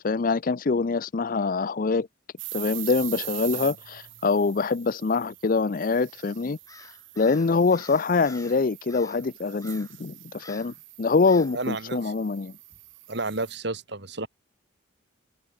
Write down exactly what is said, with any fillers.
فاهم، يعني كان في أغنية اسمها أهواك، تمام، دايما بشغلها أو بحب أسمعها كده وأنا قاعد، فاهمني، لأن هو الصراحة يعني رايق كده وهادي في أغانيه، أنت فاهم، ده هو وأم انا عن كلثوم نفسي عموما يعني. انا عن نفسي يا اسطى بصراحه